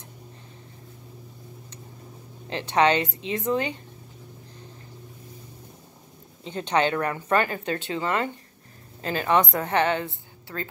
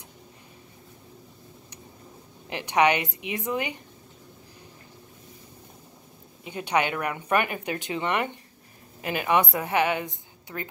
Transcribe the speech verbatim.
It ties easily. You could tie it around front if they're too long. And it also has three